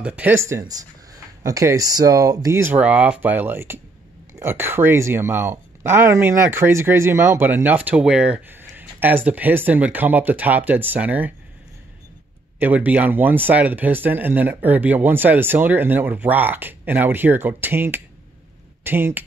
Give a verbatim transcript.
The pistons. Okay, so these were off by like a crazy amount. I mean, not a crazy, crazy amount, but enough to where as the piston would come up the top dead center, it would be on one side of the piston and then, or it'd be on one side of the cylinder and then it would rock and I would hear it go tink, tink,